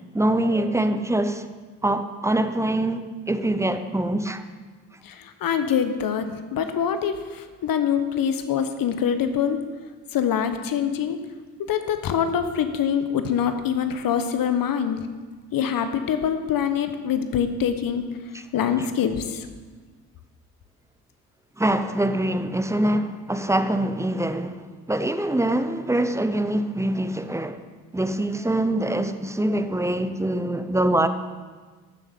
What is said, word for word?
knowing you can just hop on a plane if you get home. I get that, but what if the new place was incredible, so life changing, that the thought of returning would not even cross your mind? A habitable planet with breathtaking landscapes. That's the dream, isn't it? A second Eden. But even then, there's a unique beauty to Earth. The season, the specific way to the light.